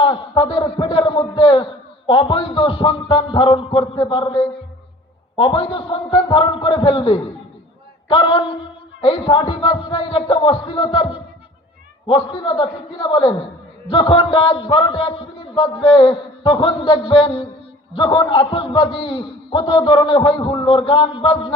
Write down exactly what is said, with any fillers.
তাদের পেটের মধ্যে অবৈধ সন্তান ধারণ করতে পারবে, অবৈধ সন্তান ধারণ করে ফেলবে। কারণ এই থার্টি পার্সেন্ট একটা অশ্লীলতার অশ্লীলতা, ঠিক কিনা বলেন? যখন রাত বারোটা এক মিনিট বাজবে তখন দেখবেন যখন আতশবাজি, কত ধরনের হই হুল্লোড়, গান বাজনা